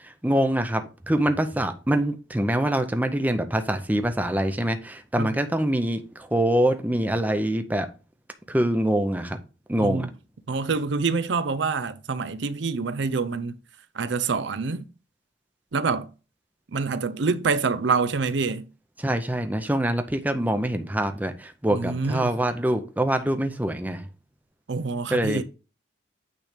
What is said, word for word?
งงอะครับ คือมันภาษา มัน ถึงแม้ว่าเราจะไม่ได้เรียนแบบภาษา C ภาษาอะไรใช่ไหม แต่มันก็ต้องมีโคด มีอะไรแบบ คืองงอะครับ งงง อะ อ๋อ คือ คือพี่ไม่ชอบเพราะว่าสมัยที่พี่อยู่มัธยมมันอาจจะสอน แล้วแบบมันอาจจะลึกไปสำหรับเราใช่ไหมพี่? ใช่ ๆ ณ ช่วงนั้น แล้วพี่ก็มองไม่เห็นภาพด้วย บอืวกกับถ้าม วาดรูป ก็วาดรูปไม่สวยไง อ๋อ ครก็ับพี่ เลย